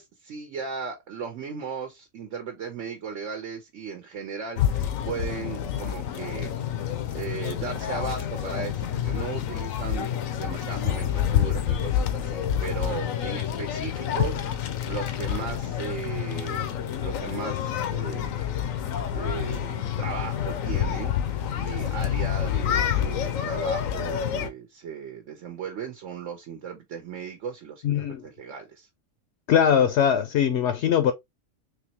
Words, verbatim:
sí ya los mismos intérpretes médico-legales y en general pueden como que eh, darse abasto para eso, no utilizan demasiadas nomenclaturas y cosas así, pero en específico los que más eh, los que más eh, eh, trabajo tienen y área de, de trabajo eh, se desenvuelven son los intérpretes médicos y los intérpretes legales. Claro, o sea, sí, me imagino por